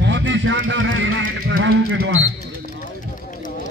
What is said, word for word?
बहुत ही शानदार है बाबू के द्वारा।